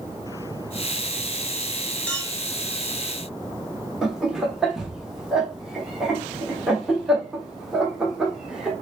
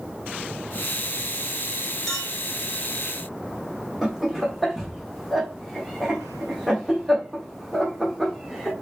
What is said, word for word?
(no speech)